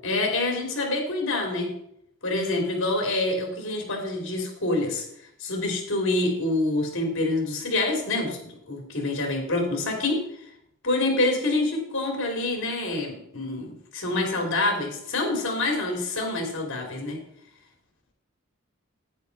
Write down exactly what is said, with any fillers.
É, é a gente saber cuidar, né? Por exemplo, igual é, o que a gente pode fazer de escolhas? Substituir os temperos industriais, né? os- O que vem já vem pronto no saquinho, por temperos que a gente compra ali, né? hum, Que são mais saudáveis. São, são mais, não, eles são mais saudáveis, né?